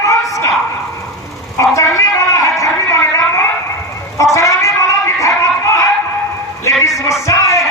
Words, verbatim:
और करने वाला है धर्मी वाले ब्राह्मण और कराने वाला भी धर्मात्मा है, लेकिन समस्या है